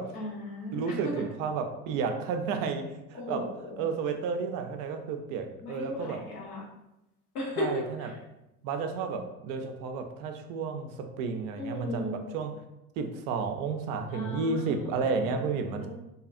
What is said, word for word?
อ่า รู้สึกถึงความแบบเปียกข้างใน โอ้ แบบเออสเวตเตอร์ที่ใส่ข้างในก็คือเปียกเออไม่ไหวแล้วก็แบบอะค่ะ ใช่ขนาดบาสจะชอบแบบโดยเฉพาะแบบถ้าช่วงสปริงอะไรอืเงี้ยมันจะแบบช่วมวงแบบช่วงสิบสององศาถึอ่งยี่สิบาอะไรอย่างเงี้ยคุณหมิมมัน